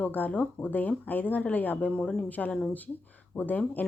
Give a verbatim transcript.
యోగాలో ఉదయం ఐదు గంటల యాభై మూడు నిమిషాల నుంచి ఉదయం